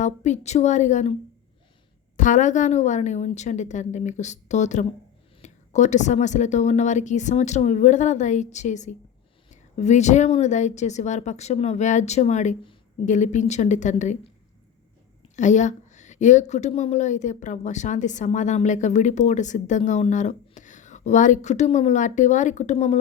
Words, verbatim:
అప్పు ఇచ్చువారిగాను తలగాను వారిని ఉంచండి తండ్రి. మీకు స్తోత్రము. కోర్టు సమస్యలతో ఉన్నవారికి ఈ సంవత్సరం విడుదల దయచేసి విజయమును దయచేసి వారి పక్షమున వ్యాజ్యమాడి గెలిపించండి తండ్రి. అయ్యా, ఏ కుటుంబంలో అయితే ప్రభు శాంతి సమాధానం లేక విడిపోవడం సిద్ధంగా ఉన్నారో వారి కుటుంబంలో అట్టి వారి కుటుంబంలో